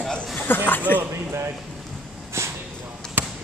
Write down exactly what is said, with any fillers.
Can't blow a beanbag.